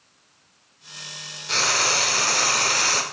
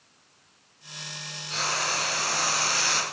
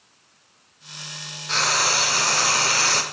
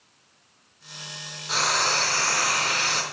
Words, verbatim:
(no speech)